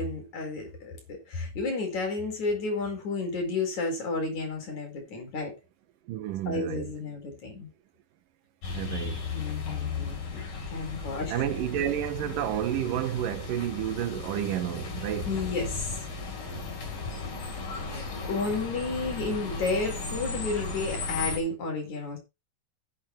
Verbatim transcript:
And, uh, even Italians were the one who introduced us oreganos and everything, right? Mm, right. Spices and everything. Right. Oh I God. mean, Italians are the only one who actually uses oregano, right? Yes. Only in their food will be adding oregano.